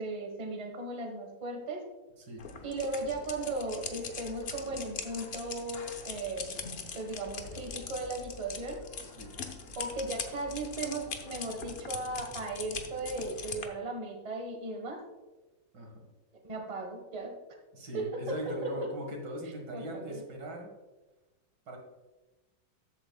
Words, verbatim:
se, se miran como las más fuertes. Sí, Y luego ya cuando estemos como en un punto, eh, pues digamos, crítico de la situación, sí, o que ya casi estemos, mejor dicho, a, a esto de, de llegar a la meta y, y demás, ajá. me apago ya. Sí, exacto, como, como que todos Me intentarían apago. esperar para